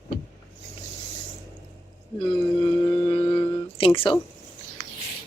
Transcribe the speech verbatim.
Mm, think so.